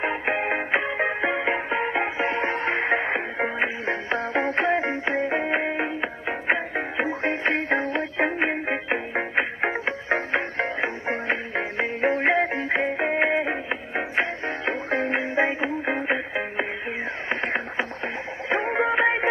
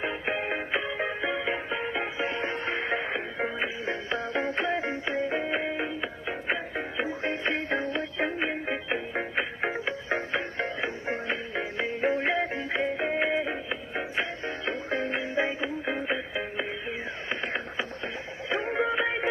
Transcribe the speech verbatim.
(no speech)